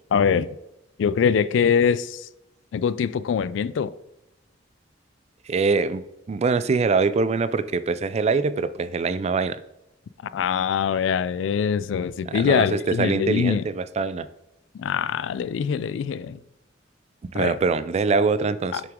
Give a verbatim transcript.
A ver, yo creería que es algún tipo como el viento. Eh, bueno, sí, se la doy por buena porque pues es el aire, pero pues es la misma vaina. Ah, vea eso. Si Ah, no, pilla, se le te dije, salió le inteligente dije. para esta vaina. Ah, le dije, le dije. A Bueno, ver. pero déjale hago otra Ah, entonces.